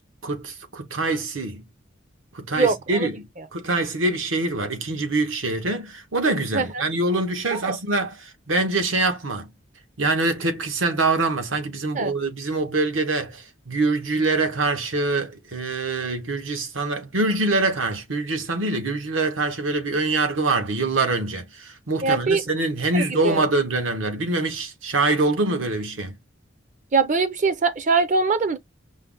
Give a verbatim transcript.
Kut, Kutaisi. Kutaisi Yok, diye onu bir, bilmiyorum. Kutaisi diye bir şehir var. İkinci büyük şehri. O da güzel. Yani yolun düşerse Evet, aslında bence şey yapma. Yani öyle tepkisel davranma. Sanki bizim evet. o, bizim o bölgede Gürcülere karşı e, Gürcistan'a Gürcülere karşı Gürcistan değil de Gürcülere karşı böyle bir ön yargı vardı yıllar önce. Ya Muhtemelen bir senin şey henüz gibi. doğmadığın dönemler. Bilmiyorum hiç şahit oldun mu böyle bir şeye? Ya böyle bir şey şahit olmadım.